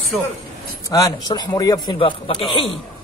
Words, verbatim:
شوف انا شو الحموريه فين باقي باقي حي.